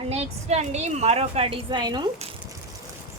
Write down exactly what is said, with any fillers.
next అండి మరొక design